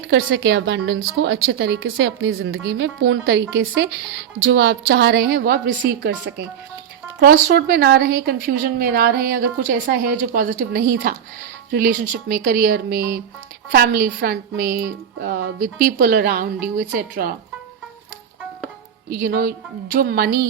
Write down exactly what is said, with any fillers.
कर सकें अबंडेंस को अच्छे तरीके से अपनी ज़िंदगी में पूर्ण तरीके से जो आप चाह रहे हैं वो आप रिसीव कर सकें। क्रॉस रोड पे ना रहें, कन्फ्यूजन में ना रहें। अगर कुछ ऐसा है जो पॉजिटिव नहीं था रिलेशनशिप में, करियर में, फैमिली फ्रंट में, with people around you etcetera, you know, जो मनी